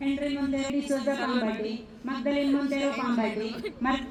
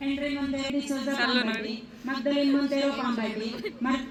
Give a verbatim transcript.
Henry Montero D'Souza Pambati, Magdalene Montero Pambati,